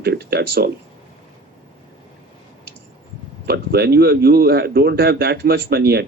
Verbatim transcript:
it. That's all. But when you you don't have that much money at